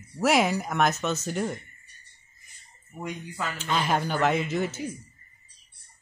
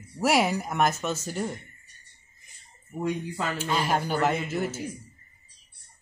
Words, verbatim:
When am I supposed to do it? When you find a man I have nobody to do it to.